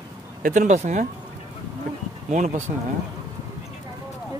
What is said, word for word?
எத்தனை பசங்க? மூணு பசங்க.